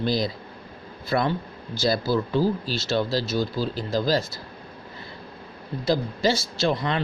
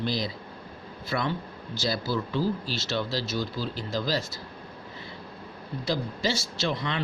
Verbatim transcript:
Ajmer, from Jaipur to east of the Jodhpur in the west. The best Chauhan